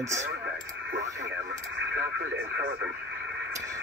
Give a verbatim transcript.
It's